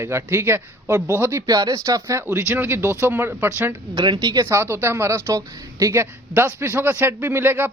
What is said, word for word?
ठीक है। और बहुत ही प्यारे स्टफ हैं, ओरिजिनल की दो सौ परसेंट गारंटी के साथ होता है हमारा स्टॉक, ठीक है। दस पीसों का सेट भी मिलेगा,